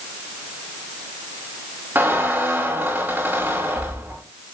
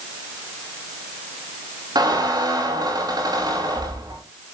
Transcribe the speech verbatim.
(no speech)